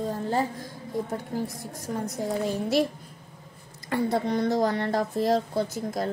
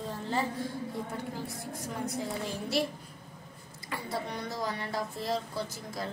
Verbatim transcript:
అందులో ఇప్పటికి నీకు సిక్స్ మంత్స్ కదా అయింది. అంతకుముందు వన్ అండ్ హాఫ్ ఇయర్ కోచింగ్కి వెళ్ళాను.